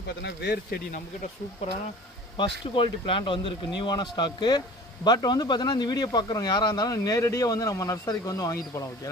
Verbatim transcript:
பார்த்தீங்கன்னா வேர் செடி நம்மக்கிட்ட சூப்பரான ஃபஸ்ட்டு குவாலிட்டி பிளான்ட் வந்துருக்கு, நியூவான ஸ்டாக்கு. பட் வந்து பார்த்தீங்கன்னா இந்த வீடியோ பார்க்குறவங்க யாராக இருந்தாலும் நேரடியாக வந்து நம்ம நர்சரிக்கு வந்து வாங்கிட்டு போகலாம். ஓகே.